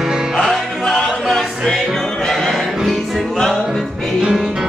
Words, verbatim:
I'm not my Savior, and He's in love with me.